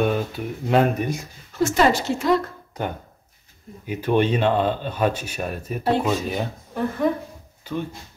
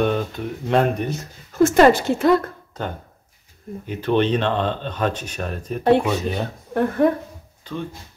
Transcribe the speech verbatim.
Mendil. Chusteczki, tak? Tak. I tu yine haç işareti, tu kolye. Aha. Tu